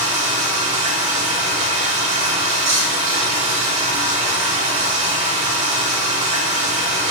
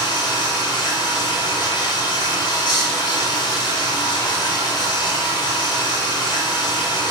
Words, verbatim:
(no speech)